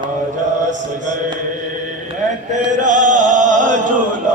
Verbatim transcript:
राजा सगर मैं तेरा झूला